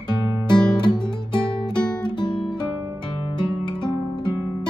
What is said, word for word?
(no speech)